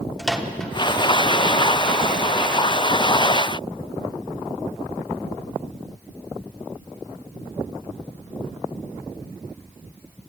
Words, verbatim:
(no speech)